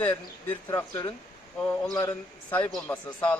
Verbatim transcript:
Bir traktörün onların sahip olması, sağlam